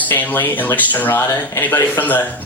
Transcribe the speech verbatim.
Stanley and Lichtenrade. Anybody from the